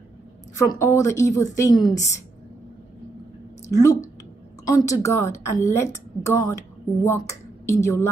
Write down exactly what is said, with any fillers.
from all the evil things. Look unto God and let God walk in your life.